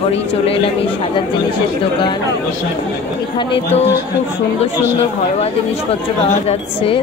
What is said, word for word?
পরেই চলে এলাম এই সাজার জিনিসের দোকান। এখানে তো খুব সুন্দর সুন্দর ঘরোয়া জিনিসপত্র পাওয়া যাচ্ছে।